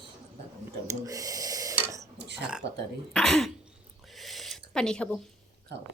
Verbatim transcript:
শাক পাতারি পানি খাবো খাও।